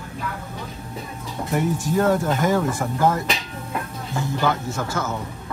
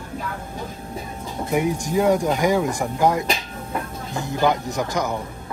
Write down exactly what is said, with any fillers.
地址咧就係 Harrison 街二百二十七號。